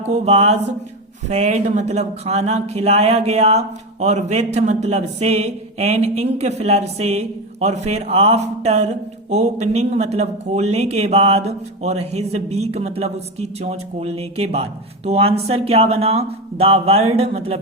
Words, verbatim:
को was fade मतलब खाना खिलाया गया, और विथ मतलब से, एन इंक फिलर से, और फिर आफ्टर ओपनिंग मतलब खोलने के बाद, और हिज बीक मतलब उसकी चोंच खोलने के बाद। तो आंसर क्या बना, द वर्ड मतलब